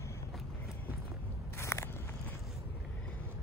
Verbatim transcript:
(no speech)